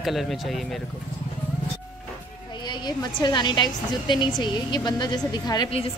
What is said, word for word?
Colour में चाहिए मेरे को। भैया ये मच्छरदानी टाइप्स जूते नहीं चाहिए, ये बंदा जैसे दिखा रहे, प्लीज